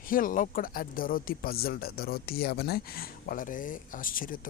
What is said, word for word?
He looked at Dorothy puzzled. Dorothy അവനെ വളരെ ആശ്ചര്യത്തോടെ